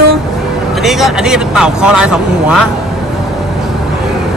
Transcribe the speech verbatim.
อันนี้ก็อันนี้เป็นเต่าคอลายสองหัว